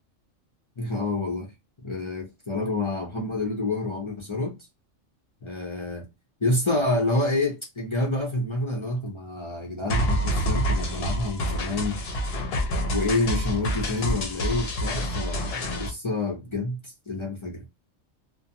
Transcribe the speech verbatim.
اه والله. آه، كنت بلعبها مع محمد اللي جوهر وعمرو ثروت. آه، يا اسطى اللي هو ايه الجواب بقى في دماغنا، اللي هو طب ما يا جدعان احنا ازاي كنا بنلعبها من زمان، وايه مش هنموت تاني ولا ايه وبتاع. ف- لسه بجد اللعبة فجرة.